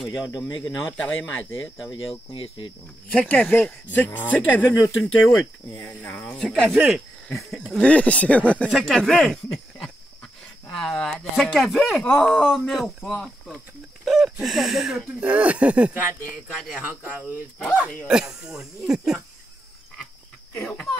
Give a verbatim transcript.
Io non mi non stavo mai te, stavo io conhecido. Você quer ver? Você, você quer ver meu trinta e oito? Não. Você quer ver? Vixe. Você quer ver? Você quer ver? Oh, meu fósforo. Você quer ver meu trinta e oito? Cadê? Cadê arrancar isso? Passei olhar por mim. Eu